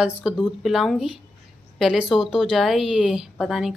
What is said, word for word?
इसको दूध पिलाऊंगी, पहले सो तो जाए, ये पता नहीं